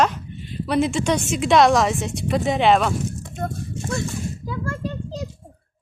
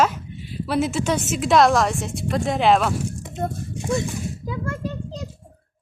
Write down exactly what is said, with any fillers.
Вони тут завжди лазять по деревам.